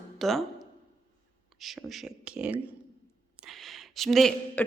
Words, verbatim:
tuttu. Şu şekil. Şimdi